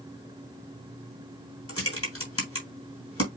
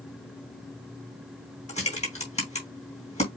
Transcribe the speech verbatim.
(no speech)